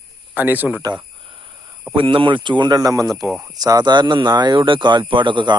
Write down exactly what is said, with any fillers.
അനീസുണ്ട് കേട്ടോ. അപ്പോൾ ഇന്ന് നമ്മൾ ചൂണ്ടയിടാൻ വന്നപ്പോൾ സാധാരണ നായയുടെ കാൽപ്പാടൊക്കെ